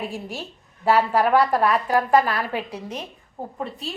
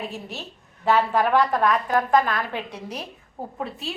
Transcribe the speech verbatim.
అడిగింది. దాని తర్వాత రాత్రంతా నానబెట్టింది. ఇప్పుడు తీసి